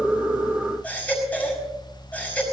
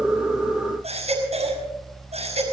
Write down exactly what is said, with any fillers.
(no speech)